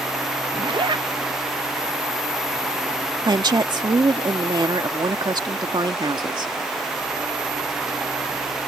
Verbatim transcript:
Planchettes move in the manner of one accustomed to fine houses.